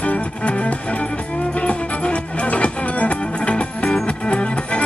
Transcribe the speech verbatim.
(no speech)